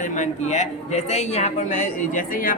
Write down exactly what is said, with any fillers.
मन की है। जैसे ही यहाँ पर मैं जैसे ही यहाँ